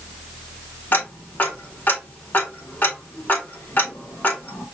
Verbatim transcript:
(no speech)